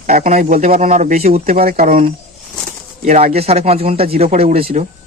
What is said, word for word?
এখন আমি বলতে পারবো না আরো বেশি উঠতে পারে, কারণ এর আগে সাড়ে পাঁচ ঘন্টা জিরো পরে উড়েছিল।